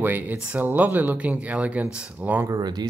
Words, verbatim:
Anyway, it's a lovely looking, elegant, longer Adidas.